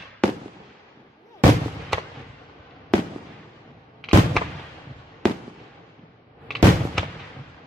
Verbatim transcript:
(no speech)